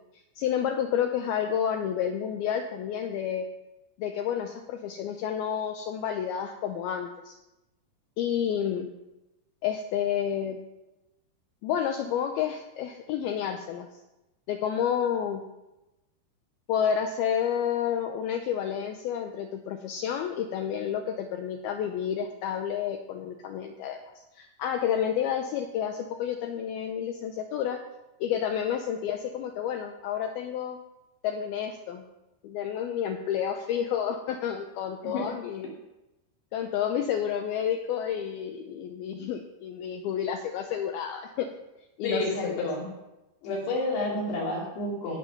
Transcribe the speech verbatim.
Sin embargo, creo que es algo a nivel mundial también de, de que, bueno, esas profesiones ya no son validadas como antes. Y, este, bueno, supongo que es, es ingeniárselas, de cómo poder hacer una equivalencia entre tu profesión y también lo que te permita vivir estable económicamente además. Ah, que también te iba a decir que hace poco yo terminé mi licenciatura y que también me sentí así como que, bueno, ahora tengo, terminé esto, tengo mi empleo fijo con todo mi, con todo mi seguro médico y, y, mi, y mi jubilación asegurada. Y sí, no sé exacto. ¿Me puede dar un trabajo con